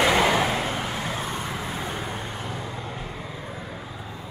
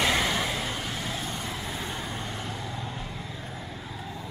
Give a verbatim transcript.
(no speech)